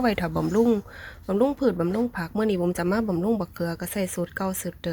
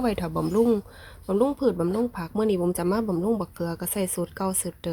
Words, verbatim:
ไว้ถ้าบำรุงบำรุงพืชบำรุงผักเมื่อนี้ผมจะมาบำรุงบักเขือก็ใส่สูตรเก่าสูตรเดิม